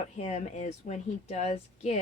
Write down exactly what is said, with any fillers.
him is when he does get